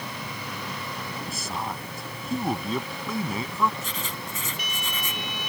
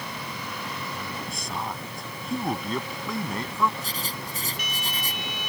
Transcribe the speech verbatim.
Besides, he will be a playmate for...